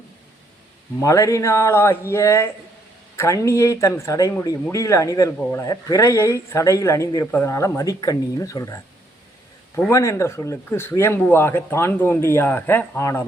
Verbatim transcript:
மலரினாலாகிய கண்ணியை தன் சடைமுடி முடியில் அணிதல் போல பிறையை சடையில் அணிந்திருப்பதனால மதிக்கண்ணின்னு சொல்கிறார். புவன் என்ற சொல்லுக்கு சுயம்புவாக தான் தோன்றியாக ஆனது.